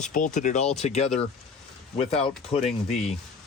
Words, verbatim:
Bolted it all together without putting the